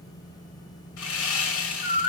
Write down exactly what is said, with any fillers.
(no speech)